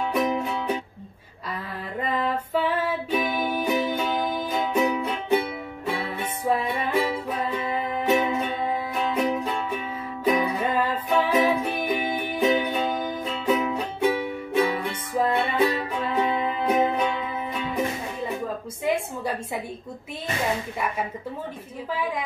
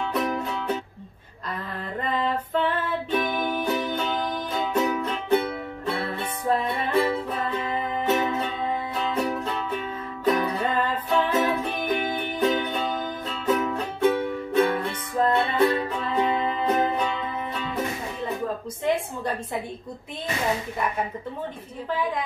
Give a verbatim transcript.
Arafabi Aswarakwa Arafabi Aswarakwa. Tadi lagu Apuse, semoga bisa diikuti dan kita akan ketemu di video pada